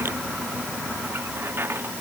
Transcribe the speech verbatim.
(no speech)